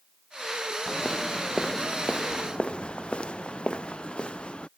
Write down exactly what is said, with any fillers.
(no speech)